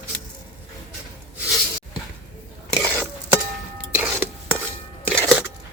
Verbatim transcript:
(no speech)